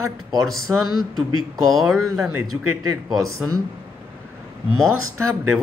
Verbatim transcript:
That person, to be called an educated person, must have developed